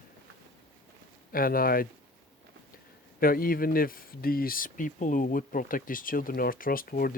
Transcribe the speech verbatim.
And I, you know, even if these people who would protect these children are trustworthy,